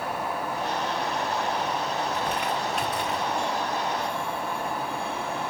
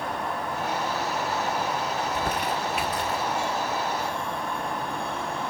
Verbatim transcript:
(no speech)